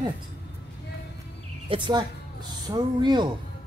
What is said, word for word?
it. It's like so real.